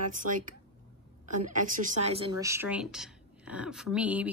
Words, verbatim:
That's like an exercise in restraint uh, for me.